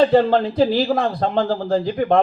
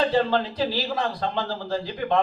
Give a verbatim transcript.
జన్మ నుంచి నీకు నాకు సంబంధం ఉందని చెప్పి